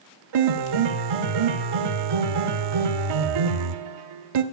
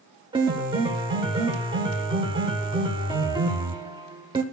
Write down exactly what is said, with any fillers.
(no speech)